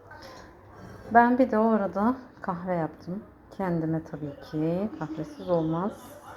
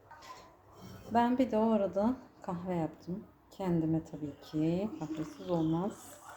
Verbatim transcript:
Ben bir de o arada kahve yaptım. Kendime tabii ki. Kahvesiz olmaz.